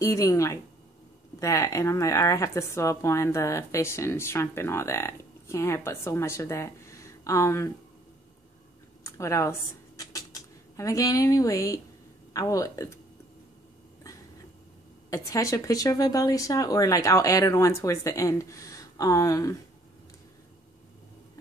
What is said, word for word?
eating like that. And I'm like, I have to slow up on the fish and shrimp and all that. Can't have but so much of that. Um, what else? Haven't gained any weight. I will attach a picture of a belly shot, or like I'll add it on towards the end. Um,